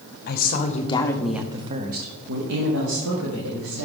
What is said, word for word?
I saw you doubted me at the first. When Annabelle spoke of it in the